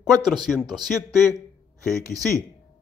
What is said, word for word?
cuatrocientos siete G X I.